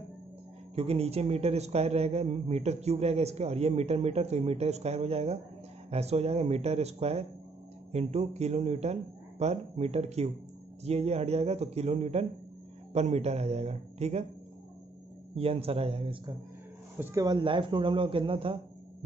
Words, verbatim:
क्योंकि नीचे metre square रहेगा, मीटर क्यूब रहेगा इसके, और ये मीटर मीटर तो ये मीटर स्क्वायर हो जाएगा, ऐसा हो जाएगा metre square into kilo Newton पर मीटर क्यूब, ये ये हट जाएगा तो किलो न्यूटन पर मीटर आ जाएगा। ठीक है, ये आंसर आ जाएगा इसका। उसके बाद लाइफ लोड हम लोग कितना था,